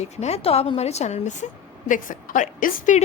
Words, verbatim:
देखना है तो आप हमारे चैनल में से देख सकते हैं। और इस वीडियो